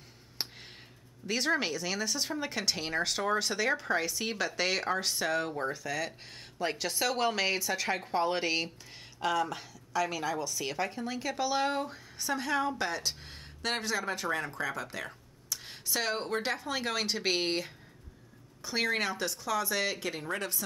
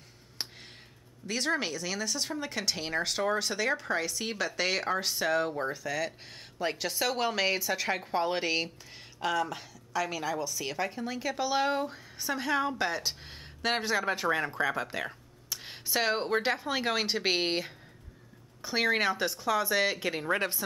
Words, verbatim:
These are amazing. This is from the Container Store. So they are pricey, but they are so worth it. Like, just so well made, such high quality. Um, I mean, I will see if I can link it below somehow, but then I've just got a bunch of random crap up there. So we're definitely going to be clearing out this closet, getting rid of some